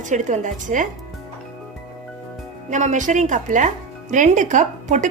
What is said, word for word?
எடுத்து வந்தாச்சு. நம்ம மெஷரிங் கப்ல ரெண்டு கப் பொட்டு